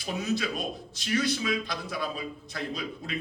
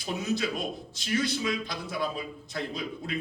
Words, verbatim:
존재로 지으심을 받은 사람을 자임을 우리